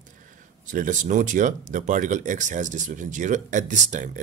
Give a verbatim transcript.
So let us note here the particle x has displacement zero at this time.